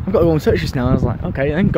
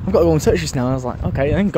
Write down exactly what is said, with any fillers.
I've got to go and search this now. And I was like, okay, then